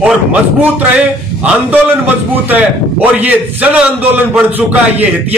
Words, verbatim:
और मजबूत रहे। आंदोलन मजबूत है और ये जन आंदोलन बन चुका है। ये